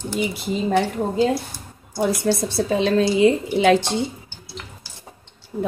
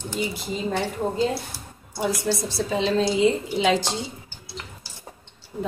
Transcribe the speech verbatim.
ये घी मेल्ट हो गया और इसमें सबसे पहले मैं ये इलायची